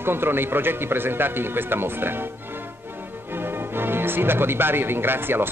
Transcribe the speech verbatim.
Incontro nei progetti presentati in questa mostra. Il sindaco di Bari ringrazia lo